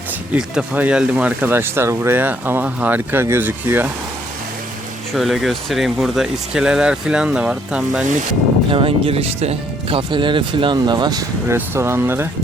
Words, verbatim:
İlk defa geldim arkadaşlar buraya ama harika gözüküyor. Şöyle göstereyim, burada iskeleler falan da var. Tam benlik. Hemen girişte kafeleri falan da var, restoranları.